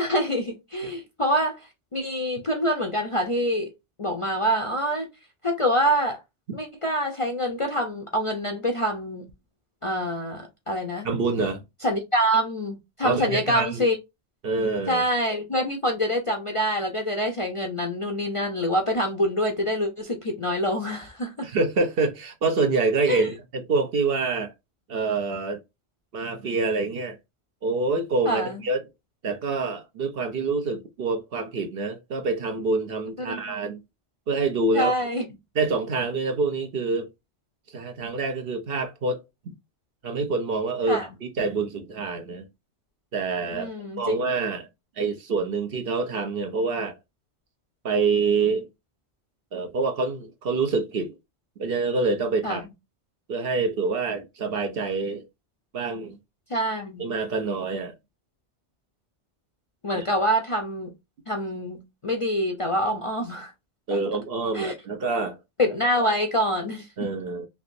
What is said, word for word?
ใช่ เพราะว่ามีเพื่อน ๆ เหมือนกันค่ะ ที่บอกมาว่า "อ๋อ ถ้าเกิดว่าไม่กล้าใช้เงิน ก็ทำ เอาเงินนั้นไปทำ เอ่อ อะไรนะ ทำบุญเหรอ? ศัลยกรรม ทอ๋อ ำศัลยกรรม ศัลยกรรม สิ" เอใช่ อ เพื่อที่คนจะได้จำไม่ได้ แล้วก็จะได้ใช้เงินนั้นนู่นนี่นั่น หรือว่าไปทำบุญด้วย จะได้รู้สึกผิดน้อยลง เพราะส่วนใหญ่ก็เห็นไอ้พวกที่ว่า เอ่อ มาเฟีย อะไรเงี้ย โอ๊ย โกงค่กันตั้งะ เยอะ แต่ก็ด้วยความที่รู้สึกกลัวความผิดนะ ก็ไปทำบุญทำทาอืม น เพื่อให้ดูใชแล้ว ่ ได้ สอง ทางด้วยนะพวกนี้ คือ ทา ทางแรก ก็คือภาพพจน์ ทำให้คนมองว่า เออ ค่ะ นี่ใจบุญสุนทานนะ แต่อืม ผมมอจริง งว่า ไอ้ส่วนหนึ่งที่เขาทำเนี่ย เพราะว่าไป เอ่อ เพราะว่าเขา เขารู้สึกผิด เพราะฉะนั้นก็เลยต้องไปคท่ะ ำ เพื่อให้เผื่อว่าสบายใจบ้าง ใชไม่่ มากก็น้อยอะ เหมือนกับว่าทำ ทำไม่ดี แต่ว่าอ้อม ๆ เออ อ้อม ๆ อะ แล้วก็ ปิดหน้าไว้ก่อน เออ